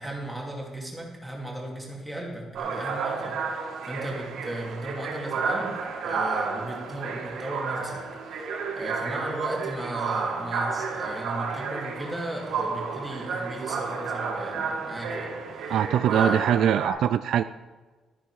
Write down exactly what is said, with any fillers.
أهم عضلة في جسمك أهم عضلة في جسمك هي قلبك، دي أهم عضلة، فأنت بت بتضرب عضلة القلب آآ وبتط وبتطوّر نفسك، آآ فمع الوقت مع مع الس يعني لمّا بتكبر وكده آآ بيبتدي أهمية الصحة تظهر معاك يعني. أعتقد آه، دي حاجة أعتقد حاجة